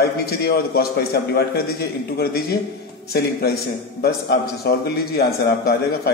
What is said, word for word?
Five नीचे दिया और कॉस्ट प्राइस से आप डिवाइड कर दीजिए, इंटू कर दीजिए सेलिंग प्राइस से, बस आप इसे सॉल्व कर लीजिए, आंसर आपका आ जाएगा।